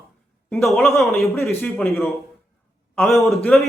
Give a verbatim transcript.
இந்த உலகம் அவனை எப்படி ரிசீவ் பண்ணிக்கிறோம்? அவன் ஒரு திரவிய